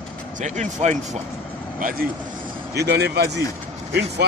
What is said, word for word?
C'est une fois, une fois. Vas-y. J'ai donné, vas-y. Une fois.